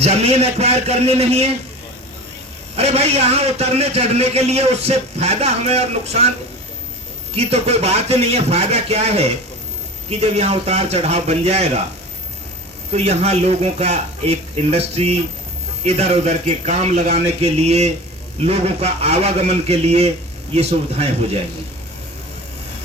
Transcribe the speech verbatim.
जमीन एक्वायर करनी नहीं है। अरे भाई यहाँ उतरने चढ़ने के लिए उससे फायदा हमें और नुकसान की तो कोई बात ही नहीं है। फायदा क्या है कि जब यहाँ उतार चढ़ाव बन जाएगा तो यहाँ लोगों का एक इंडस्ट्री, इधर उधर के काम लगाने के लिए, लोगों का आवागमन के लिए ये सुविधाएं हो जाएंगी।